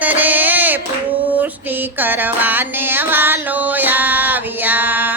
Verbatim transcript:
રે પુષ્ટિ કરવાને વાલો આવ્યા.